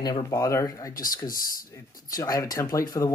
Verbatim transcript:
I never bother. I just because I have a template for the